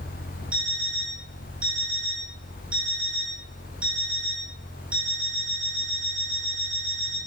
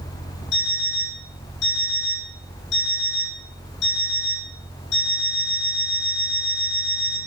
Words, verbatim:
(no speech)